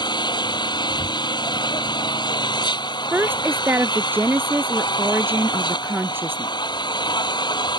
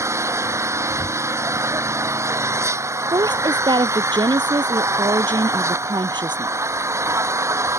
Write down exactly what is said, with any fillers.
First is that of the genesis or origin of the consciousness.